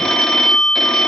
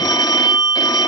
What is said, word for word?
(no speech)